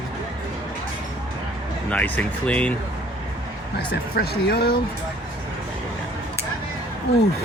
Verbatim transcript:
Nice and clean. Nice and freshly oiled. Ooh.